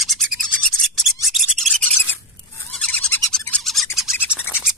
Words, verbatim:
(no speech)